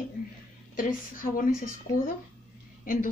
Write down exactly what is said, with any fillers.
tres jabones escudo en